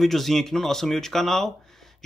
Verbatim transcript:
videozinho aqui no nosso humilde canal.